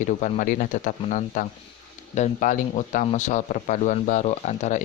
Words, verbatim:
kehidupan Madinah tetap menantang. Dan paling utama soal perpaduan baru antara